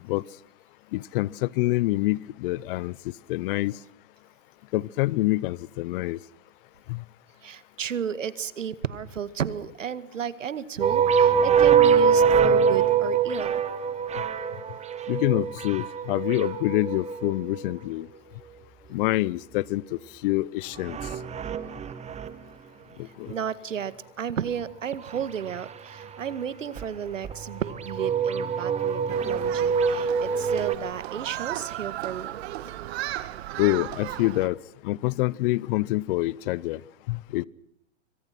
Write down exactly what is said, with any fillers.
but it can certainly mimic the and systemize. It can certainly mimic and systemize. True, it's a powerful tool, and like any tool, it can be used for good or ill. Speaking of tools, have you upgraded your phone recently? Mine is starting to feel ancient. Not yet. I'm he- I'm holding out. I'm waiting for the next big leap in battery technology. It's still the Asians here for me. Oh, I feel that I'm constantly hunting for a charger, a